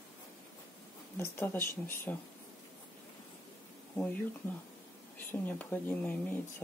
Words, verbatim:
Достаточно все уютно, все необходимое имеется.